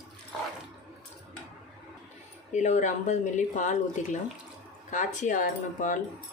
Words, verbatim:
இதில் ஒரு ஐம்பது மில்லி பால் ஊற்றிக்கலாம். காய்ச்சி ஆறின பால்